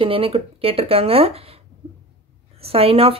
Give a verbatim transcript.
என்ன கேட்டிருக்காங்க sin of